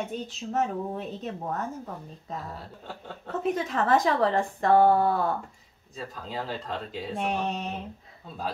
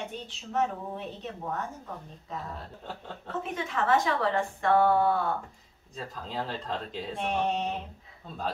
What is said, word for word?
주말 오후에 이게 뭐 하는 겁니까? 커피도 다 마셔버렸어. 이제 방향을 다르게 해서 네. 음,